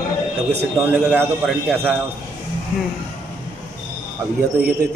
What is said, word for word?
जबकि sit down लेकर गया तो करंट कैसा है। अब ये तो ये तो